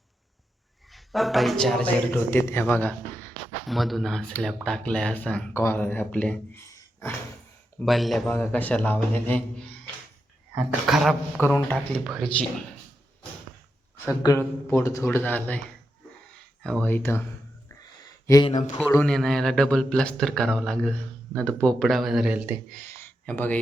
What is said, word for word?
काही चार्जर होते ह्या बघा, मधून हा स्लॅब टाकलाय असा. कॉल आपले बल्ल्या बघा कशा लावलेले, खराब करून टाकली फरची, सगळं पोडथोड झालंय. हो इथं हे ना फोडून ये ना, याला डबल प्लास्टर करावं लागेल, नाही तर पोपडा वगैरे ते. हे बघा